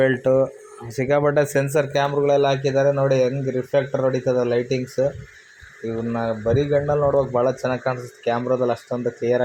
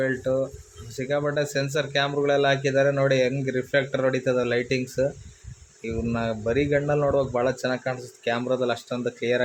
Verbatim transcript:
Belt ಸಿಕ್ಕಾಪಟ್ಟೆ sensor ಕ್ಯಾಮ್ರಾಗಳೆಲ್ಲ ಹಾಕಿದ್ದಾರೆ ನೋಡಿ, ಹೆಂಗೆ ರಿಫ್ಲೆಕ್ಟರ್ ಹೊಡಿತದೆ ಲೈಟಿಂಗ್ಸ್. ಇವನ್ನ ಬರೀ ಗಣ್ಣಲ್ಲಿ ನೋಡುವಾಗ ಭಾಳ ಚೆನ್ನಾಗಿ ಕಾಣಿಸುತ್ತೆ, ಕ್ಯಾಮ್ರಾದಲ್ಲಿ ಅಷ್ಟೊಂದು ಕ್ಲಿಯರ್